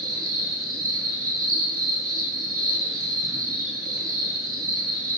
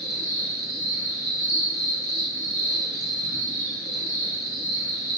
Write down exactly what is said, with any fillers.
(no speech)